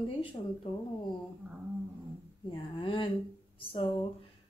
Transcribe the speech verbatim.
foundation to. Ah. Yan. So,